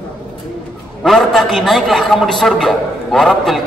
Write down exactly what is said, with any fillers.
Wartaqi, naiklah kamu di surga. Warattil